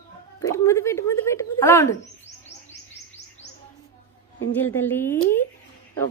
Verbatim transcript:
పెట్టు ముద్దు పెట్టు ముద్దు పెట్టు అలా ఉండు. ఏంజెల్ తల్లి